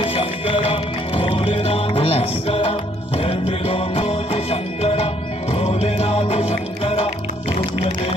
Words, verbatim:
Relax.